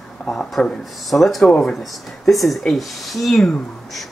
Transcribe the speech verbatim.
uh, produce. So let's go over this. This is a huge